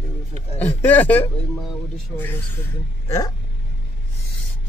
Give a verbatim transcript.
ፈጣሪ ወይ ማ ወደ ሾር ወስከብን እ